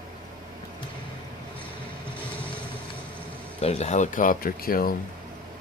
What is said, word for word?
There's a helicopter kiln.